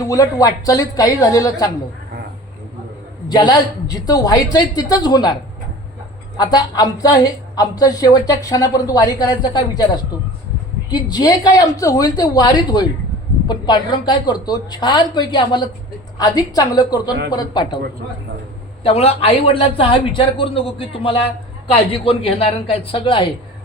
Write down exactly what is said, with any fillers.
उलट वाटचालीत काही झालेलं चांगलं, ज्याला जिथं व्हायचंय तिथंच होणार. आता आमचा हे आमचा शेवटच्या क्षणापर्यंत वारी करायचा काय विचार असतो की जे काय आमचं होईल ते वारीत होईल, पण पांडुरंग काय करतो, छानपैकी आम्हाला अधिक चांगलं करतो आणि परत पाठवतो. त्यामुळं आई वडिलांचा हा विचार करू नको की तुम्हाला काळजी कोण घेणार आणि काय, सगळं आहे.